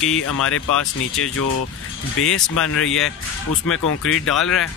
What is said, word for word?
कि हमारे पास नीचे जो बेस बन रही है उसमें कंक्रीट डाल रहा है